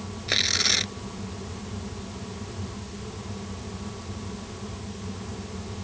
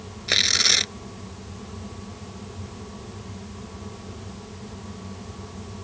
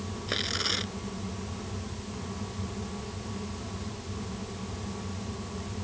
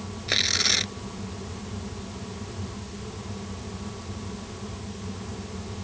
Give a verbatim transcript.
(no speech)